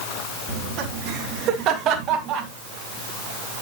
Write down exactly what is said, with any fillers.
(no speech)